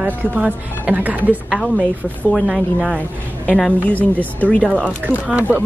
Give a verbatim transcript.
coupons, and I got this Almay for four ninety-nine, and I'm using this three dollar off coupon, but